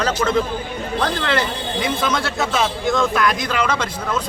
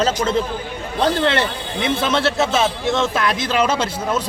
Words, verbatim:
ಫಲ ಕೊಡಬೇಕು. ಒಂದು ವೇಳೆ ನಿಮ್ಮ ಸಮಾಜಕ್ಕೆ ಇವತ್ತು ಆದಿದ್ರಾವಣ ಭರಿಸಿದ್ರು ಅವ್ರು